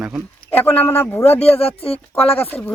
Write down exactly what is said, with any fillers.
এখন এখন আমরা ভুড়া দিয়ে যাচ্ছি, কলা গাছের